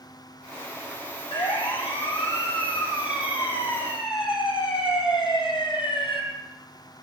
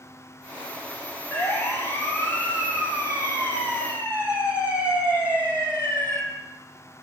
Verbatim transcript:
(no speech)